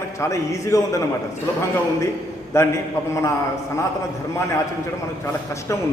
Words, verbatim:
చాలా ఈజీగా ఉందన్నమాట, సులభంగా ఉంది. దాన్ని పాపం మన సనాతన ధర్మాన్ని ఆచరించడం మనకు చాలా కష్టం ఉంది.